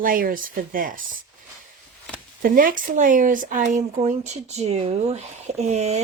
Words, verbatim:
layers for this. The next layers I am going to do is